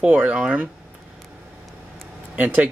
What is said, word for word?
forearm and take